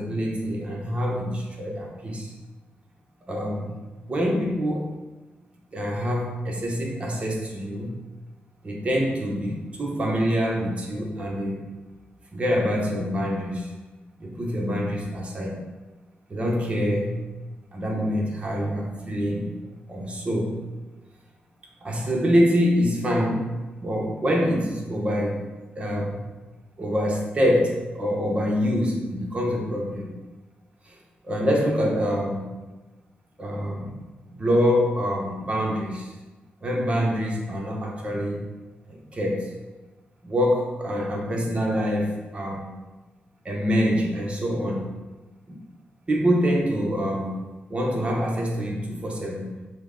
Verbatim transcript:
lately and how it destroyed our peace. Um, when people uh, have excessive access to you, they tend to be too familiar with you and they forget about your boundaries. They put your boundaries aside. They don't care at that moment how you are feeling or so. Accessibility is fine, but when it is over uh, overstepped or overused, it becomes a problem. Uh, let's look at um, um, blur um, boundaries. When boundaries are not actually kept, work and, and personal life uh, emerge and so on. People tend to um, want to have access to it two four seven.